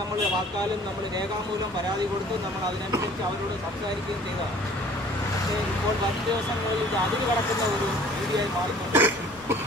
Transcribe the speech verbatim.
നമ്മൾ വാക്കാലും നമ്മൾ രേഖാമൂലം പരാതി കൊടുത്ത് നമ്മൾ അതിനനുസരിച്ച് അവരോട് സംസാരിക്കുകയും ചെയ്തതാണ്. പക്ഷേ ഇപ്പോൾ വരും ദിവസങ്ങളിൽ ഇത് അതിൽ കടക്കുന്ന ഒരു രീതിയായി മാറിക്കൊണ്ട്